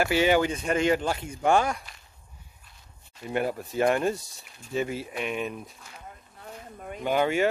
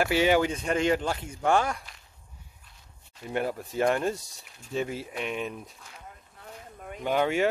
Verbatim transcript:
Happy hour we just had here at Lucky's Bar. We met up with the owners, Debbie and Mario.